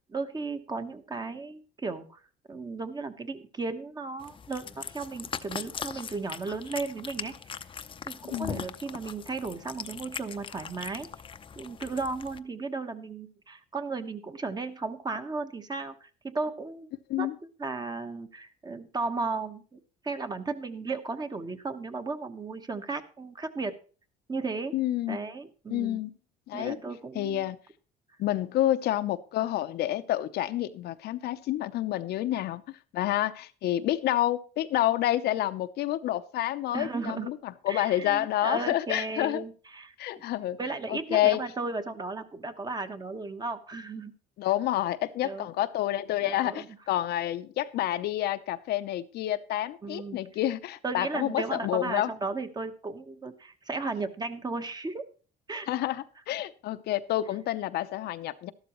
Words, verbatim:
đôi khi có những cái, kiểu, ừm, giống như là cái định kiến nó lớn nó theo mình, kiểu, nó theo mình từ nhỏ nó lớn lên với mình ấy. Thì cũng có thể Ừm. là khi mà mình thay đổi sang một cái môi trường mà thoải mái, ừm, tự do hơn thì biết đâu là mình con người mình cũng trở nên phóng khoáng hơn thì sao? Thì tôi cũng rất Ừm. là, ờ, tò mò xem là bản thân mình liệu có thay đổi gì không nếu mà bước vào một môi trường khác, ưm, khác biệt như thế. Ừm, Đấy, ừm, ừm, nên là đấy, tôi thì, cũng à, mình cứ cho một cơ hội để tự trải nghiệm và khám phá chính bản thân mình như thế nào. Và ha, thì biết đâu biết đâu đây sẽ là một cái bước đột phá mới trong bước ngoặt của bà thì sao? Đó. Ô kê. Ừ, Với lại là ít ô nhất nếu kê. mà tôi vào trong đó là cũng đã có bà ở trong đó rồi, đúng không? Đúng rồi, ít nhất Đúng, còn có tôi đây, tôi, a, đúng. còn, à, dắt bà đi, a, cà phê này kia, tám tiếp Ừm, này kia, tôi bà nghĩ cũng là hông có nếu mà sợ đã có bà buồn ở đâu. trong đó thì tôi cũng, ơ, sẽ hòa nhập nhanh thôi. Ô kê, tôi cũng tin là bà sẽ hòa nhập nhanh.